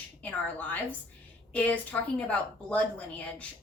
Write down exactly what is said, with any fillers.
in our lives is talking about blood lineage